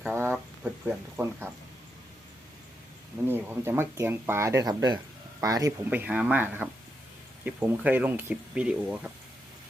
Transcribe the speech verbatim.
ครับเพื่อนๆทุกคนครับวันนี้ผมจะมาแกงปลาเด้อครับเด้อปลาที่ผมไปหามานะครับที่ผมเคยลงคลิปวิดีโอครับ